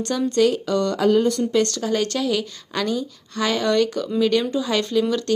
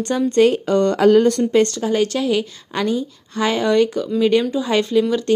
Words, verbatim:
चमचे आलं लसूण पेस्ट घालायचे आहे आणि हाय एक मीडियम टू हाय फ्लेम वरती